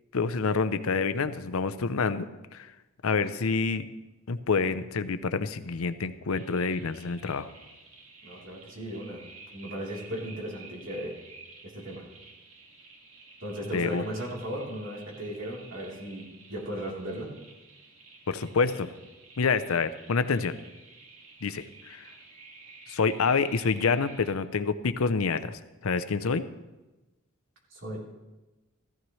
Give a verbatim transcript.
Luego hacer una rondita de adivinanzas, entonces vamos turnando. A ver si me pueden servir para mi siguiente encuentro de adivinanzas en el trabajo. No, claro que sí, de una. Me parece súper interesante y chévere este tema. Entonces, ¿te De gustaría una. comenzar, por favor, con una vez que te dijeron? A ver si yo puedo responderla. Por supuesto. Mira esta, a ver, pon atención. Dice, soy ave y soy llana, pero no tengo picos ni alas. ¿Sabes quién soy? Soy